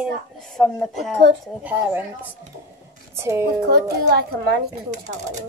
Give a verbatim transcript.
from the par to the parents to... We could do like a mannequin challenge.